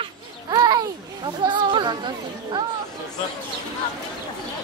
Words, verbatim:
Ай!